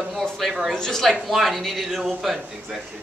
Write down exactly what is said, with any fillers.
more flavor. It was just like wine, you needed to open. Exactly.